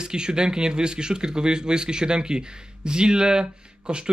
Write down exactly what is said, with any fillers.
dwudziestki siódemki, nie dwudziestki szóstki, tylko dwudziestki siódemki Zille kosztuje